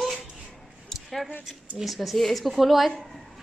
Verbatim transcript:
इसका से इसको खोलो आज।